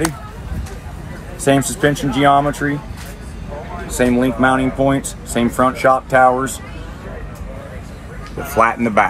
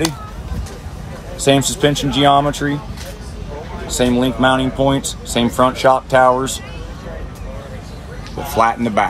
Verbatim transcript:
Same suspension geometry, same link mounting points, same front shock towers, but flat in the back.